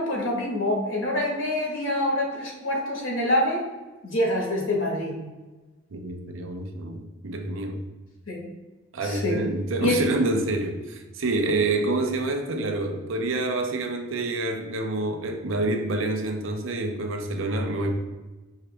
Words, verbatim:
Pues lo mismo, en hora y media, hora tres cuartos en el AVE, llegas desde Madrid. Sería buenísimo, entretenido. Sí. Ah, sí. Estamos hablando en serio. Sí, eh, ¿cómo se llama esto? Claro, podría básicamente llegar como Madrid, Valencia entonces y después Barcelona, me voy